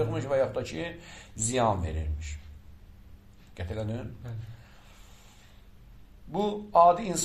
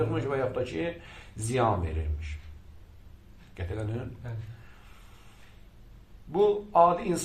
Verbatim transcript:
və yaxud da ki, ziyan verirmiş. Qət elədin? Bu adi insan